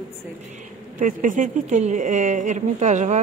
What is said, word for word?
То есть посетитель Эрмитажа